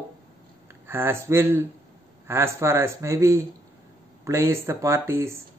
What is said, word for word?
has will, as far as may be, plays the parties